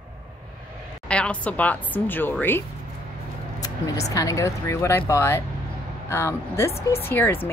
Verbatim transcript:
I also bought some jewelry. Let me just kind of go through what I bought. Um, this piece here is made